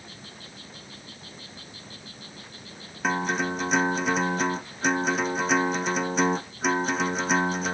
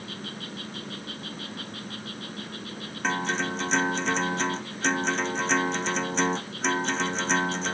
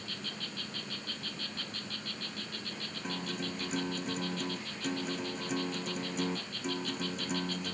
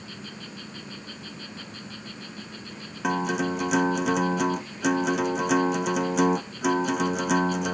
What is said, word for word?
(no speech)